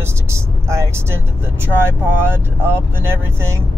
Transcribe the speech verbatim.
Just ex I extended the tripod up and everything.